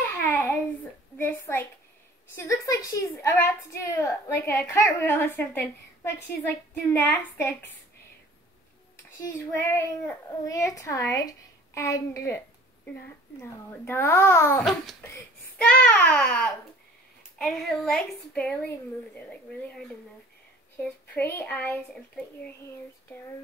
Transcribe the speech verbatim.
has this, like, she looks like she's about to do, like, a cartwheel or something. Like, she's, like, gymnastics. She's wearing a leotard and, no, no, no, stop! And her legs barely move. They're, like, really hard to move. She has pretty eyes, and put your hands down.